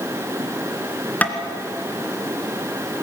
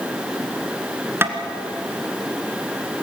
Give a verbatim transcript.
(no speech)